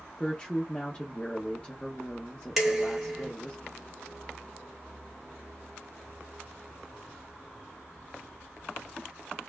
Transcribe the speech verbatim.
Gertrude mounted wearily to her room as if her last day was